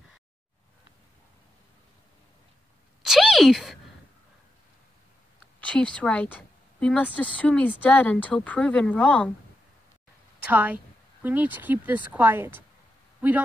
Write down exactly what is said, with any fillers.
Chief! Chief's right. We must assume he's dead until proven wrong. Ty, we need to keep this quiet. We don't